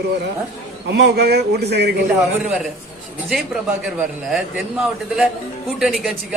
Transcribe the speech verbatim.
அம்மாவுக்காக ஓட்டு சேகரிக்க விஜய் பிரபாகர் வரல. தென் மாவட்டத்துல கூட்டணி கட்சிக்காக